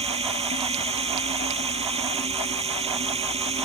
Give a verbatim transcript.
(no speech)